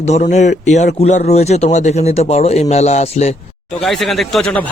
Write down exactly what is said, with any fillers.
ধরনের air cooler রয়েছে, তোমরা দেখে নিতে পারো এই মেলা আসলে। তো গাইস এখানে দেখতে পাচ্ছ